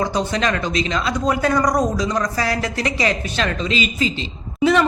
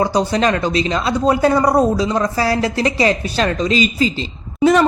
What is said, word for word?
Four thousand ആണ് കേട്ടോ ഉപയോഗിക്കുന്നത്. അതുപോലെ തന്നെ നമ്മുടെ റോഡ് എന്ന് പറഞ്ഞാൽ ഫാൻറ്റത്തിന്റെ ക്യാറ്റ് ഫിഷ് ആണ് കേട്ടോ, ഒരു എയ്റ്റ് ഫീറ്റ്. ഇന്ന് നമുക്ക്